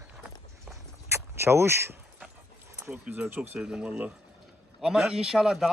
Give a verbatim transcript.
Çavuş. Çok güzel, çok sevdim vallahi. Ama ya, inşallah daha